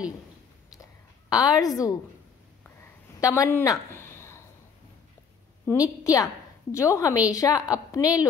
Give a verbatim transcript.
आरजू, तमन्ना। नित्या, जो हमेशा अपने